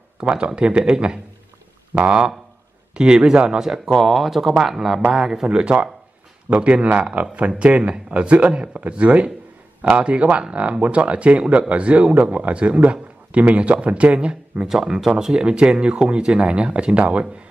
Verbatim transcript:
các bạn chọn thêm tiện ích này. Đó. Thì bây giờ nó sẽ có cho các bạn là ba cái phần lựa chọn. Đầu tiên là ở phần trên này, ở giữa này, ở dưới. À, thì các bạn à, muốn chọn ở trên cũng được, ở giữa cũng được, và ở dưới cũng được. Thì mình chọn phần trên nhé. Mình chọn cho nó xuất hiện bên trên như khung như trên này nhé, ở trên đầu ấy.